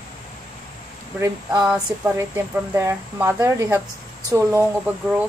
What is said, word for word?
uh, separate them from their mother. They have too long of a growth